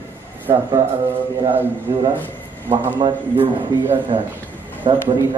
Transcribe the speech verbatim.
Safa Al-Mira Al-Zura, Muhammad Yufi Asa, Sabrina